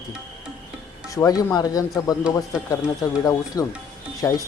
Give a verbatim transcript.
शिवाजी महाराजांचा बंदोबस्त करण्याचा विडा उचलून शाहिस्ते